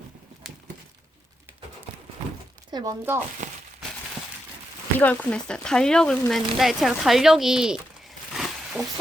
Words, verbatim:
제일 먼저 이걸 구매했어요. 달력을 구매했는데 제가 달력이